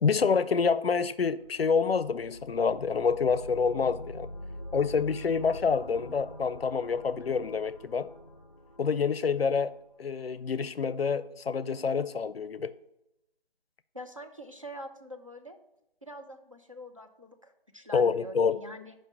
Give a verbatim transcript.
bir sonrakini yapmaya hiçbir şey olmazdı bu insanın herhalde. Yani motivasyon olmazdı yani. Oysa bir şeyi başardığında ben tamam yapabiliyorum demek ki ben. Bu da yeni şeylere e, girişmede sana cesaret sağlıyor gibi. Ya sanki iş hayatında böyle biraz daha başarı odaklılık güçlendiriyor. Doğru, doğru. Yani